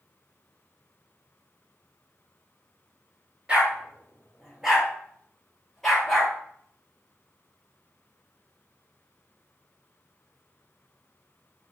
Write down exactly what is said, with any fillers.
(no speech)